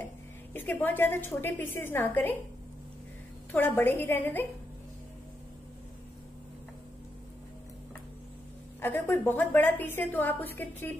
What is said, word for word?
इसके बहुत ज्यादा छोटे पीसेस ना करें, थोड़ा बड़े ही रहने दें। अगर कोई बहुत बड़ा पीस है तो आप उसके थ्री